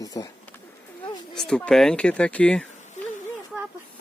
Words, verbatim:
Ступеньки такі.